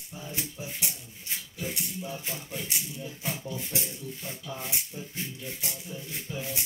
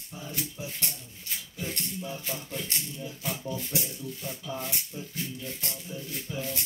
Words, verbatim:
Papa,